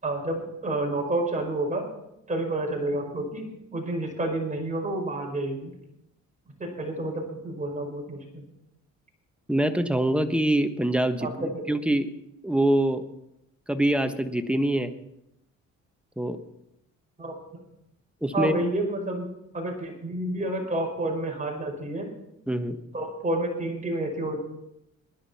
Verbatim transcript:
अ, जब अ, नॉकआउट चालू होगा तभी पता चलेगा आपको कि उस दिन जिसका दिन नहीं होगा वो बाहर जाएगी। उससे पहले तो मतलब कुछ भी बोलना बहुत मुश्किल। मैं तो चाहूंगा कि पंजाब आप क्या जीते, कहते हैं? क्योंकि वो कभी आज तक जीती नहीं है, तो हाँ। हाँ उसमें। वही है मतलब अगर जितनी भी अगर टॉप फोर में हार जाती है, हम्म। टॉप फोर में तीन टीम ऐसी होती